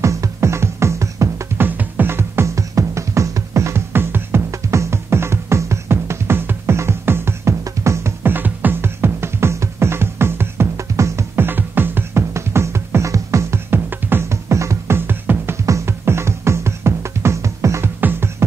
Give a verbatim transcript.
(no speech)